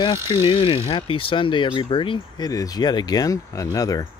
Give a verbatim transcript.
Good afternoon and happy Sunday, everybody. It is yet again another